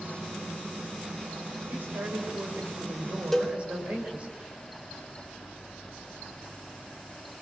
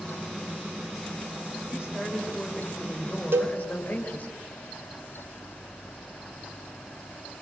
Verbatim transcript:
He turned toward the door and the angel